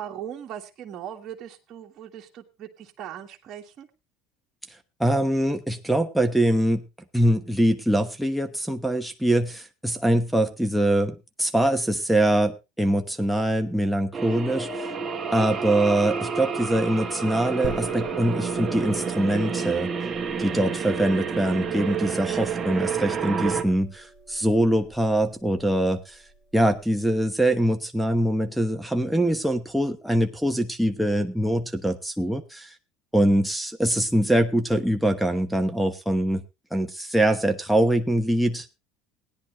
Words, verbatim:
Warum? Was genau würdest du würdest du würde dich da ansprechen? Ähm, ich glaube, bei dem Lied „Lovely“ jetzt zum Beispiel ist einfach diese zwar ist es sehr emotional, melancholisch, aber ich glaube, dieser emotionale Aspekt und ich finde die Instrumente, die dort verwendet werden, geben diese Hoffnung erst recht in diesen Solopart oder ja, diese sehr emotionalen Momente haben irgendwie so 'n po eine positive Note dazu. Und es ist 'n sehr guter Übergang dann auch von einem sehr, sehr traurigen Lied